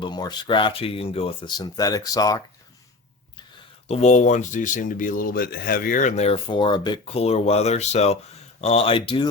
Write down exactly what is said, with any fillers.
bit more scratchy, you can go with a synthetic sock. The wool ones do seem to be a little bit heavier and therefore a bit cooler weather, so uh, I do